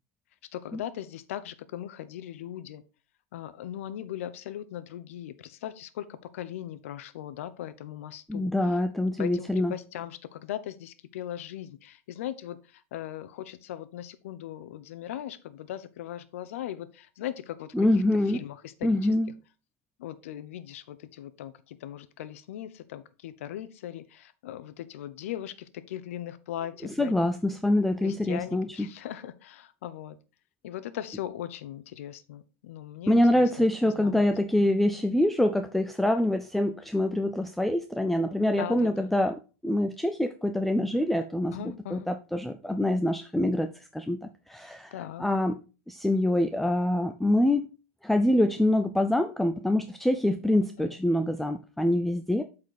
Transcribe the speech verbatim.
Что когда-то здесь так же, как и мы, ходили люди. А, но они были абсолютно другие. Представьте, сколько поколений прошло, да, по этому мосту, Да, это по этим удивительно. крепостям, что когда-то здесь кипела жизнь. И знаете, вот э, хочется вот на секунду вот замираешь, как бы, да, закрываешь глаза, и вот знаете, как вот в каких-то Мгм. фильмах исторических, Мгм. вот э, видишь вот эти вот там какие-то, может, колесницы, там какие-то рыцари, э, вот эти вот девушки в таких длинных платьях, знаете, Согласна с вами, да, это крестьяне интересно очень. какие-то. А вот. И вот это все очень интересно. Ну, мне Мне нравится интересно еще, когда я узнавать. такие вещи вижу, как-то их сравнивать с тем, к чему я привыкла в своей стране. Например, я помню, Да-да-да. когда мы в Чехии какое-то время жили, это у нас был Ага, такой ага. этап тоже, одна из наших эмиграций, скажем так, Так. а, с семьей. А, мы ходили очень много по замкам, потому что в Чехии, в принципе, очень много замков. Они везде.